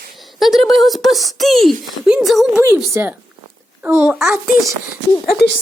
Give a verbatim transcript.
Нам треба його спасти! Він загубився! О, а ти ж, а ти ж